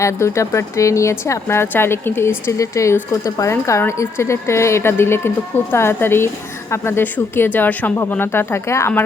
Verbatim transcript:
দুইটা ট্রে নিয়েছে। আপনারা চাইলে কিন্তু স্টিলের ট্রে ইউজ করতে পারেন, কারণ স্টিলের ট্রে এটা দিলে কিন্তু খুব তাড়াতাড়ি আপনাদের শুকিয়ে যাওয়ার সম্ভাবনাটা থাকে। আমার